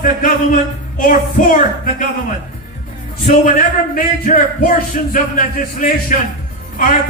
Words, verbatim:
the government or for the government. So whatever major portions of legislation are